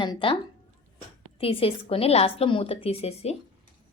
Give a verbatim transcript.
అంతా తీసేసుకొని లాస్ట్లో మూత తీసేసి